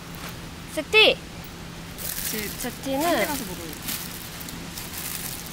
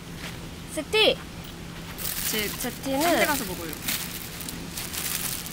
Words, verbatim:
세티! 제, 제티는. 딴데 가서 먹어요.